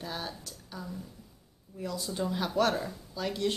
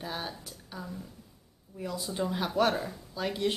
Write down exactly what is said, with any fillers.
that um, we also don't have water. Like usually